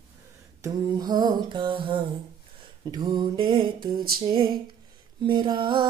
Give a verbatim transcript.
तुम हो कहाँ, ढूंढे तुझे मेरा